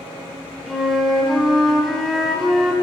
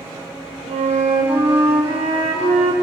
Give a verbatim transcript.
(no speech)